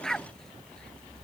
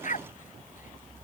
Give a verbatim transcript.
(no speech)